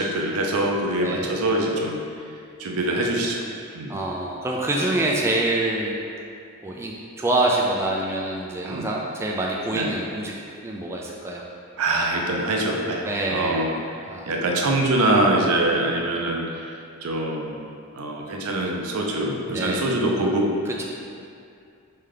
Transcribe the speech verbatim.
를 해서 거기에 맞춰서 이제 좀 준비를 해주시죠. 어, 그럼 그 중에 제일 뭐 이, 좋아하시거나 아니면 이제 항상 제일 많이 보이는 음식은 뭐가 있을까요? 아 일단 회죠. 네. 어, 약간 청주나 이제 아니면은 좀 어, 괜찮은 소주, 요새는 네. 소주도 고급 그쵸.